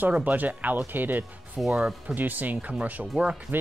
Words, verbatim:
sort of budget allocated for producing commercial work.